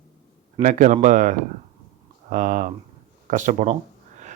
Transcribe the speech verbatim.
Neck ரொம்ப கஷ்டப்படும்.